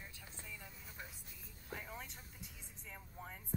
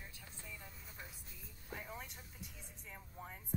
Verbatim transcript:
Texas A and M University. I only took the T E A S exam once.